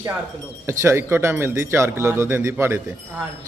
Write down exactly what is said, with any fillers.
ਚਾਰ ਕਿਲੋ। ਅੱਛਾ, ਇੱਕੋ ਟਾਈਮ ਮਿਲਦੀ ਚਾਰ ਕਿਲੋ ਦੁੱਧ ਦਿੰਦੀ ਪਹਾੜੇ ਤੇ। ਹਾਂਜੀ।